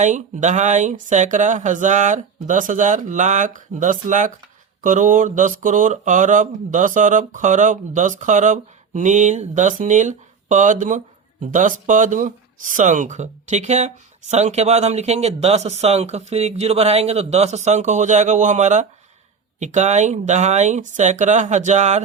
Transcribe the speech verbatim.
दहाई, सैकड़ा, हजार, दस हजार, लाख, दस लाख, करोड़, दस करोड़, अरब, दस अरब, खरब, दस खरब, नील, दस नील, पद्म, दस पद्म, शंख। ठीक है, शंख के बाद हम लिखेंगे दस शंख, फिर एक जीरो बढ़ाएंगे तो दस शंख हो जाएगा। वो हमारा इकाई, दहाई, सैकड़ा, हजार,